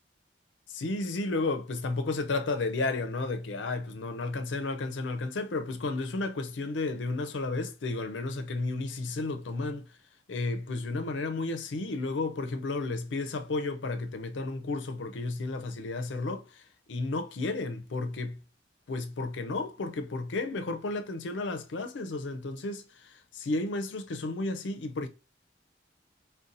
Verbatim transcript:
Sí, sí, sí, luego pues tampoco se trata de diario, ¿no? De que, ay, pues no, no alcancé, no alcancé, no alcancé, pero pues cuando es una cuestión de, de una sola vez, te digo, al menos acá en mi uni sí se lo toman eh, pues de una manera muy así y luego, por ejemplo, les pides apoyo para que te metan un curso porque ellos tienen la facilidad de hacerlo y no quieren, porque, pues, ¿por qué no? Porque, ¿por qué? Mejor ponle atención a las clases, o sea, entonces, sí hay maestros que son muy así y por